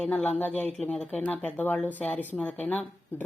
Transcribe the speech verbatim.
అయినా లంగా జాకెట్ల మీదకైనా పెద్దవాళ్ళు శారీస్ మీదకైనా